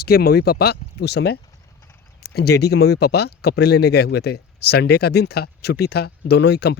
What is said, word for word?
उसके mummy papa उस समय जेडी के मम्मी पापा कपड़े लेने गए हुए थे। संडे का दिन था, छुट्टी था, दोनों ही कंपनी